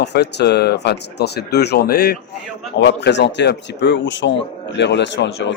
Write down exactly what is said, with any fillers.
En fait, euh, enfin, dans ces deux journées, on va présenter un petit peu où sont les relations algéro